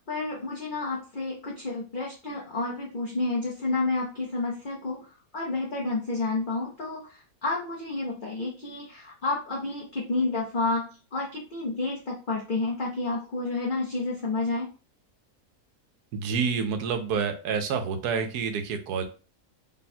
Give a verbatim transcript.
पर मुझे ना आपसे कुछ प्रश्न और भी पूछने हैं जिससे ना मैं आपकी समस्या को और बेहतर ढंग से जान पाऊँ। तो आप मुझे ये बताइए कि आप अभी कितनी दफ़ा और कितनी देर तक पढ़ते हैं ताकि आपको जो है ना चीज़ें समझ आएँ? जी, मतलब अ, ऐसा होता है कि देखिए कॉल